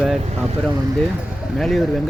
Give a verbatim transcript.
அப்புறம் வந்து மேலையூர் வெங்க